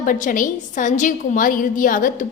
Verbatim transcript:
பச்சனை சஞ்சீவ் குமார் இறுதியாக